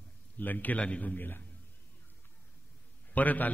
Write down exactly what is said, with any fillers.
लंकेला निघून गेला. परत आले